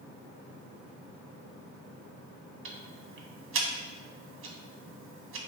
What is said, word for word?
(no speech)